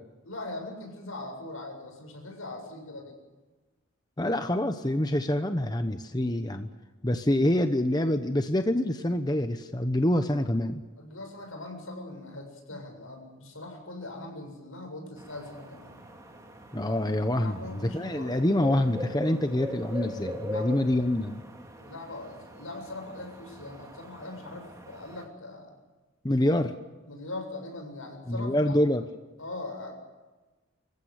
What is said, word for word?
لا يعني ممكن تنزع فور عادي، بس مش هتنزع ثري كده كده. آه لا خلاص مش هيشغلها يعني ثري يعني. بس هي دي اللعبه دي، بس دي هتنزل السنه الجايه، لسه اجلوها سنه كمان. الجلاس انا كمان بسبب ان هي تستاهل، انا بصراحه كل اعلان بينزل لها بقول تستاهل سنه كمان. اه هي وهم، لعبه اذا كان مشهوره. القديمه وهم، تخيل انت كده تبقى عامله ازاي القديمه دي ولعبه جامده. لعبه لعبه صرفت عليها فلوس يعني، اتصرف عليها مش عارف، قال لك مليار. مليار تقريبا يعني، اتصرف مليار على. دولار. اه